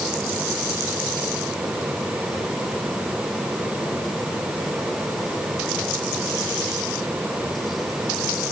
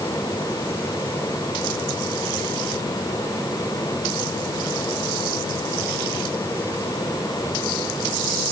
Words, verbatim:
(no speech)